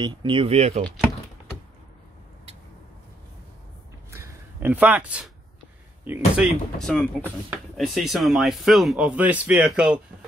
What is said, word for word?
new vehicle. In fact, you can see some of, oops, I see some of my film of this vehicle